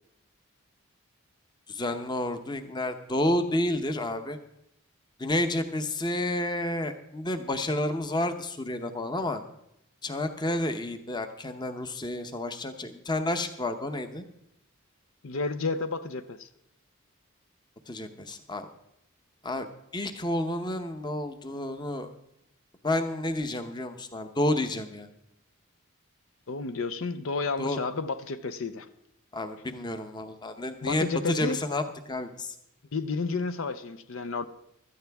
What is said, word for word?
Düzenli ordu ikna. Doğu değildir abi. Güney cephesinde başarılarımız vardı Suriye'de falan ama Çanakkale de iyiydi. Erkenden Rusya'ya savaşacak. Bir tane daha şık vardı. O neydi? Diğer cihete Batı cephesi. Batı cephesi. Abi. Abi ilk oğlunun ne olduğunu ben ne diyeceğim biliyor musun abi? Doğu diyeceğim ya. Doğu mu diyorsun? Doğu yanlış Doğu. abi. Batı cephesiydi. Abi bilmiyorum vallahi. Ne, Batı niye Batı cephesi cephesi ne yaptık abi biz? Bir, Birinci Yunan Savaşı'ymış düzenli ordu.